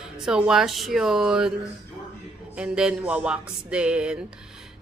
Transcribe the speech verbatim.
So, wash yun. And then, wawax din.